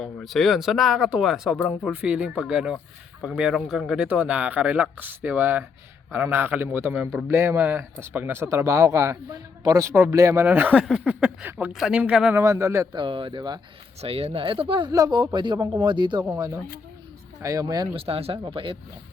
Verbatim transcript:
So yun, so nakakatuwa, sobrang fulfilling pag ano, pag meron kang ganito, nakaka-relax, di ba? Parang nakakalimutan mo yung problema. Tapos pag nasa trabaho ka, poros problema na naman. Magtanim ka na naman ulit, oh, di ba? So yun na. Ito pa, love, oh, pwede ka pang kumuha dito kung ano. Ayaw mo yan, mustasa, mapait.